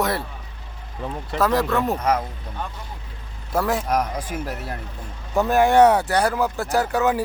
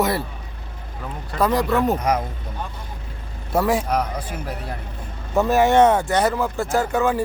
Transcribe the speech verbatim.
તમે પ્રમુખ? હા, હું પ્રમુખ. તમે? હા, અસીમભાઈ રિયાણી પ્રમુખ. તમે અહીંયા જાહેરમાં પ્રચાર કરવા